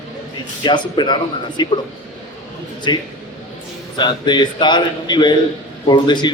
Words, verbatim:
ya superaron a la Cipro, ¿sí? O sea, de estar en un nivel, por decir,